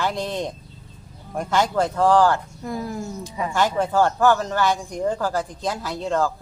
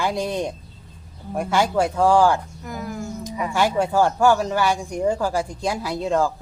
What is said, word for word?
ขายนี่คอยขายกล้วยทอดคอยขายกล้วยทอดพ่อมันวายจังสิเอ้ยคอยกะสิเขียนให้อยู่ดอก